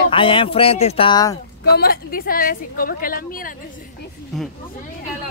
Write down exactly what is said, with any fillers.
Allá enfrente está. ¿Cómo, dice, ¿cómo es que la miran? Dice.